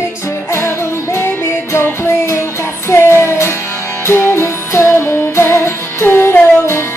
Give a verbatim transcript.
Picture album, baby, don't blink, I said, give me some of that good old